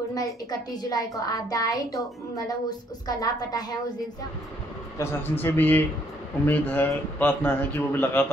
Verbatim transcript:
में इकतीस जुलाई को आपदा आई तो मतलब उस, उसका लापता है उस दिन से। प्रशासन से भी ये उम्मीद है, प्रार्थना है कि वो भी लगातार